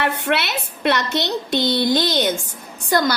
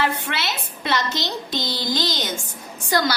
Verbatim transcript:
Our friends plucking tea leaves. So